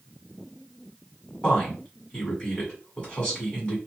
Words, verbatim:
Fine, he repeated with husky indignation.